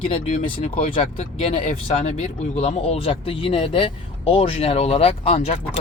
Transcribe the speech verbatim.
Yine düğmesini koyacaktık. Gene efsane bir uygulama olacaktı. Yine de orijinal olarak ancak bu kadar